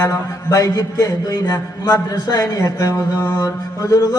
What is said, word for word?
বাইজিৎকে দইরা মাদ্রাসায় নিয়ে কয় হুজুর হুজুর